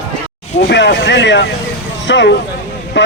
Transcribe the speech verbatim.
उभ्या असलेल्या सौ